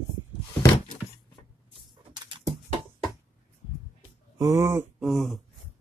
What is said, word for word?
Uh, uh.